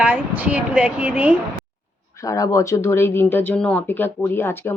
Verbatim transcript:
যাচ্ছি একটু দেখিয়ে দিই। সারা বছর ধরে এই দিনটার জন্য অপেক্ষা করি। আজকে